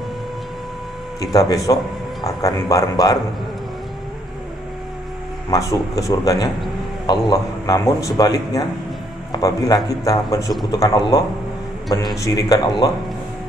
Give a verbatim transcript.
kita besok akan bareng-bareng masuk ke surganya Allah. Namun sebaliknya, apabila kita mensekutukan Allah, mensyirikan Allah,